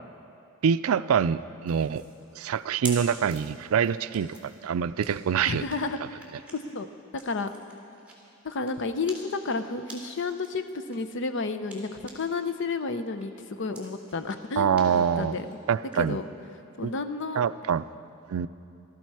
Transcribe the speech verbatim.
ピーターパンの作品の中にフライドチキンとかってあんま出てこないよね、多分ね。そうそう。だから、だからなんかイギリスだからフィッシュチップスにすればいいのに、なんか魚にすればいいのにってすごい思ったな。思ったんあだよね。あ、だ確けかに。ど、そう、何ピーターの、パン。うん。